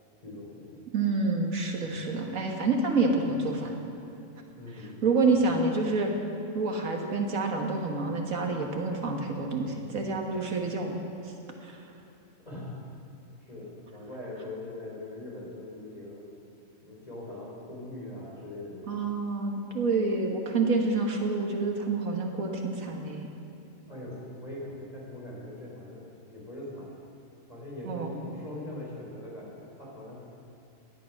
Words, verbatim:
嗯，是的，是的，哎，反正他们也不怎么做饭。如果你想，你就是如果孩子跟家长都很忙，那家里也不用放太多东西，在家不就睡个觉吗？难怪说现在就是日本都流行什么胶囊公寓啊之类的东西。啊，对，我看电视上说的，我觉得他们好像过得挺惨的。哎呦，我也感觉，但是我感觉这好像也不是惨，好像也是一种哦，双向的选择的感觉。他好像